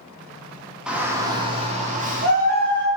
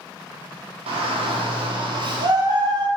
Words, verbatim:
(no speech)